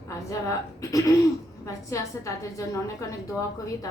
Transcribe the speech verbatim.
আর যারা বাচ্চা আছে তাদের জন্য অনেক অনেক দোয়া করি।